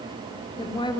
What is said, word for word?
The boy